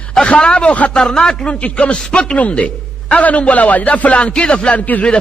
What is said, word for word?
خراب او خطرناک نوم چې کوم سپک نوم دی هغه نوم ولا واجب دا فلان کې د فلان کې زوی